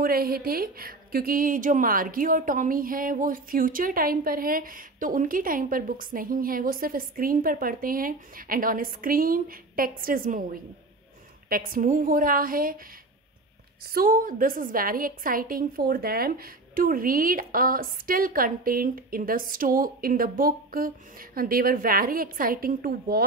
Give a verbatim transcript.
हो रहे थे, क्योंकि जो मार्गी और टॉमी है वो फ्यूचर टाइम पर है, तो उनकी टाइम पर बुक्स नहीं है, वो सिर्फ स्क्रीन पर पढ़ते हैं। And on screen text is moving, text move हो रहा है। So this is very exciting for them to read a still content in the store in the book, and they were very exciting to watch.